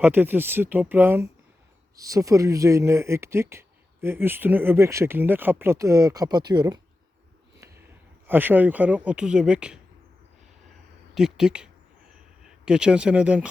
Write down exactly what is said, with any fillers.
Patatesi toprağın sıfır yüzeyine ektik ve üstünü öbek şeklinde kaplat, e, kapatıyorum. Aşağı yukarı otuz öbek diktik. Geçen seneden